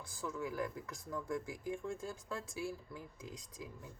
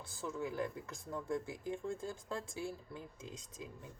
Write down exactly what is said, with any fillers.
სურვილები, გრძნობები იღვიძებს და წინ მიდის, წინ მიდის.